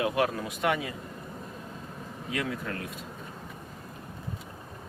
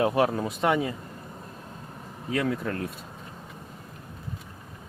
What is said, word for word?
В гарному стані, є мікроліфт.